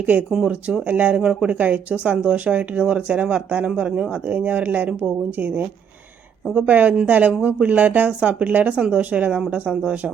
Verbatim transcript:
Cake മുറിച്ചു. എല്ലാവരും കൂടെ കൂടി കഴിച്ചു. സന്തോഷമായിട്ടിരുന്ന് കുറച്ച് നേരം വർത്തമാനം പറഞ്ഞു. അത് കഴിഞ്ഞ് അവരെല്ലാവരും പോവുകയും ചെയ്തേ. നമുക്ക് എന്തായാലും പിള്ളേരുടെ പിള്ളേരുടെ സന്തോഷമല്ല നമ്മുടെ സന്തോഷം.